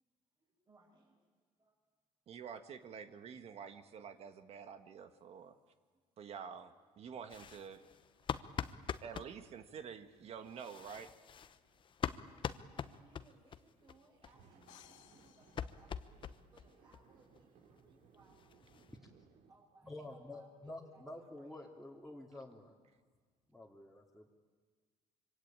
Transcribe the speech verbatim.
Right. You articulate the reason why you feel like that's a bad idea for for y'all. You want him to at least consider your no, right? Hold on, no, no, no for what? What, what we talking about? My bad. I said